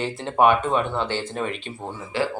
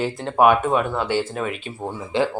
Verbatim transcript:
അദ്ദേഹത്തിൻ്റെ പാട്ട് പാടുന്ന അദ്ദേഹത്തിൻ്റെ വഴിക്കും പോകുന്നുണ്ട്.